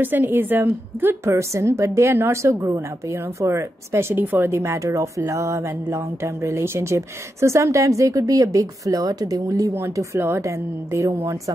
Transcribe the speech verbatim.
person is a good person, but they are not so grown up, you know, for especially for the matter of love and long-term relationship. So sometimes they could be a big flirt. They only want to flirt and they don't want some